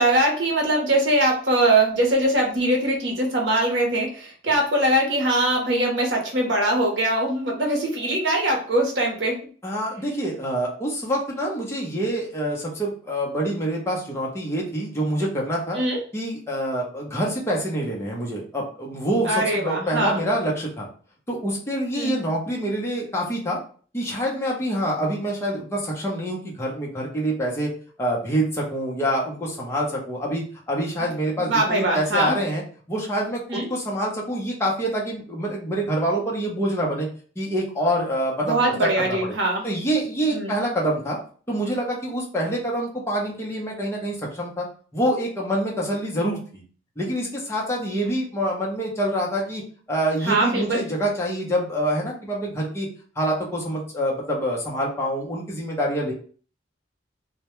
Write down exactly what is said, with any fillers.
लगा कि मतलब जैसे आप जैसे-जैसे आप धीरे-धीरे चीज़ें सँभाल रहे थे, क्या आपको लगा कि हाँ, भई अब मैं सच में बड़ा हो गया हूँ? मतलब ऐसी फीलिंग आई आपको उस टाइम पे? हाँ, देखिए अ, उस वक़्त ना मुझे ये अ, सबसे अ, बड़ी मेरे पास चुनौती ये थी जो मुझे करना था हुँ। कि अ, घर से पैसे नहीं लेने हैं मुझे। अब वो सबसे अरे ब वाह! पहला हाँ। मेरा लक्ष्य था। तो उसके लिए ये हुँ। नौकरी मेरे लिए काफ़ी था कि शायद मैं अभी हाँ, अभी मैं शायद उतना सक्षम नहीं हूँ कि घर में घर के लिए पैसे अ, भेज सकूँ या उनको सँभाल सकूँ। अभी अभी शायद मेरे पास वाह भाई जितने वाह! पैसे हाँ। आ रहे हैं, वो शायद मैं खुद हुँ। को सँभाल सकूँ ये काफ़ी है ताकि मेरे मेरे घरवालों पर ये बोझ ना बने कि एक और अ, मतलब बहुत खर्चा बढ़िया करना जी, पड़े। हाँ। तो ये ये एक हुँ। पहला कदम था। तो मुझे लगा कि उस पहले कदम को पाने के लिए मैं कहीं न कहीं सक्षम था। वो एक मन में तसल्ली ज़रूर थी। लेकिन इसके साथ-साथ ये भी म मन में चल रहा था कि अ, ये हाँ, भी मुझे बिल्कुल। जगह चाहिए जब अ, है ना कि मैं अपने घर की हालातों को समझ अ, मतलब सँभाल पाऊँ, उनकी ज़िम्मेदारियाँ ले